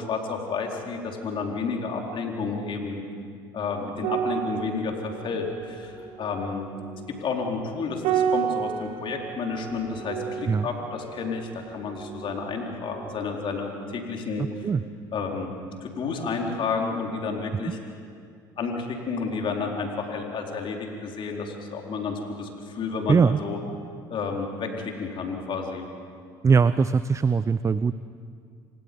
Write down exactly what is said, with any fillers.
Schwarz auf weiß sieht, dass man dann weniger Ablenkung eben äh, mit den Ablenkungen weniger verfällt. Ähm, es gibt auch noch ein Tool, das, das kommt so aus dem Projektmanagement, das heißt ClickUp, das kenne ich, da kann man sich so seine, Eintrag, seine, seine täglichen ähm, To-Dos eintragen und die dann wirklich anklicken und die werden dann einfach als erledigt gesehen. Das ist auch immer ein ganz gutes Gefühl, wenn man Ja. dann so ähm, wegklicken kann quasi. Ja, das hört sich schon mal auf jeden Fall gut